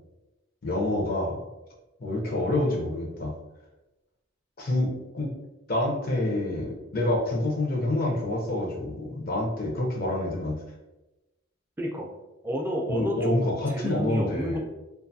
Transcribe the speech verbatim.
영어가 왜 이렇게 어려운지 모르겠다. 구, 구- 나한테 내가 국어 성적이 항상 좋았어가지고 나한테 그렇게 말하는 애들 많대. 그니까 언어 어, 언어 언어가 같은 쪽에 장애 없는 언어인데